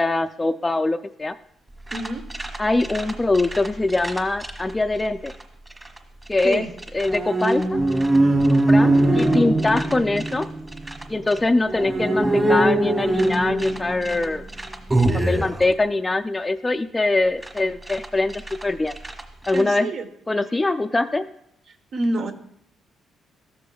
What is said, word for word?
sopa o lo que sea, uh-huh. hay un producto que se llama antiadherente, que sí. es eh, de copal, compras y pintas con eso, y entonces no tenés que enmantecar, ni enharinar, ni usar papel manteca, ni nada, sino eso, y se, se desprende súper bien. ¿Alguna vez conocías, usaste? No.